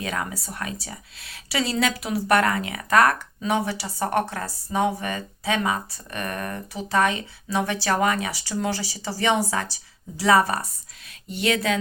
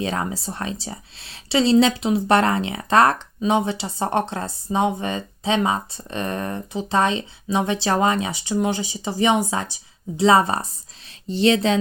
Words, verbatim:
zbieramy, słuchajcie. Czyli Neptun w baranie, tak? Nowy czasookres, nowy temat yy, tutaj, nowe działania, z czym może się to wiązać dla Was. Jeden